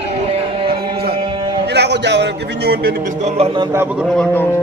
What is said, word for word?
kii laa ko jaawale ki fi ñëwoon benn bés doon wax naan daa bëgg a dugal doom